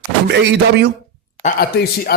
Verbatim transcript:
from A E W. I, I think she. I